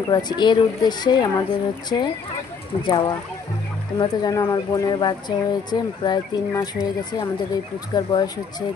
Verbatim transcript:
করেছি। এর উদ্দেশ্যেই আমাদের হচ্ছে যাওয়া। তোমরা তো জানো আমার বোনের বাচ্চা হয়েছে, প্রায় তিন মাস হয়ে গেছে। আমাদের এই পুচকার বয়স হচ্ছে